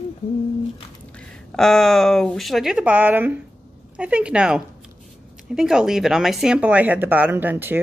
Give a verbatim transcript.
Oh, should I do the bottom? I think no. I think I'll leave it. On my sample, I had the bottom done too.